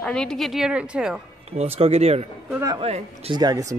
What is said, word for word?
I need to get deodorant too. Well, let's go get deodorant. Go that way. She's gotta get some